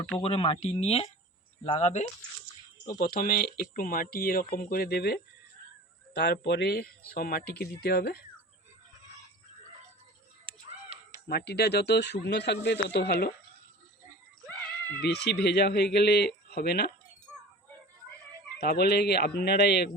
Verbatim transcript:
অল্প করে মাটি নিয়ে লাগাবে। তো প্রথমে একটু মাটি এরকম করে দেবে, তারপরে সব মাটিকে দিতে হবে। মাটিটা যত শুকনো থাকবে তত ভালো, বেশি ভেজা হয়ে গেলে হবে না। তা বলে আপনারাই